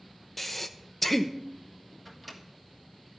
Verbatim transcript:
two